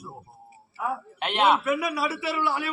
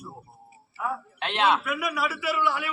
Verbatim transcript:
ஐயா பெண்ண நடுத்தருவில்